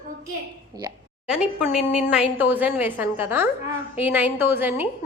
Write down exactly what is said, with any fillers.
Okay yeah. కానీ ఇప్పుడు నేను నేను నైన్ థౌజండ్ వేసాను కదా, ఈ నైన్ థౌజండ్ని